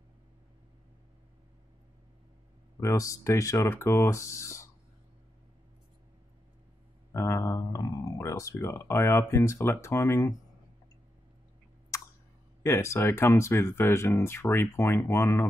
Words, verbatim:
Real stay shot, of course. Um, what else we got? I R pins for lap timing. Yeah, so it comes with version three point one of